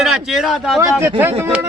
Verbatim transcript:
ਤੇਰਾ ਚਿਹਰਾ ਦਾ ਜਿੱਥੇ